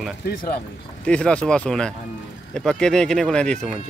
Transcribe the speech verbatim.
तीसरा तीसरा सुबह सोना है। पक्के दे किने को लैंदी सुमन